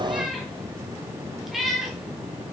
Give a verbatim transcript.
(no speech)